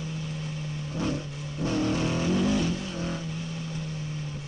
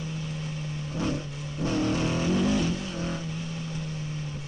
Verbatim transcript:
(no speech)